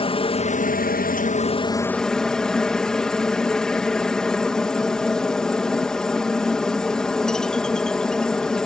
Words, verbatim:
(no speech)